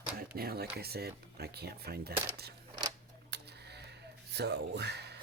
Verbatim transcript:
But now, like I said, I can't find that. So,